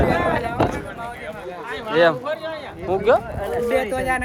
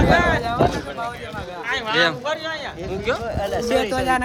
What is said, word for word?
એમ હું ગયો બે તો